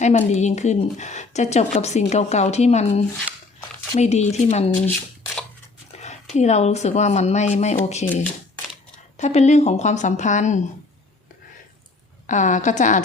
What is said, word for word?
ให้มันดียิ่งขึ้นจะจบกับสิ่งเก่าๆที่มันไม่ดีที่มันที่เรารู้สึกว่ามันไม่ไม่โอเคถ้าเป็นเรื่องของความสัมพันธ์อ่าก็จะอาจ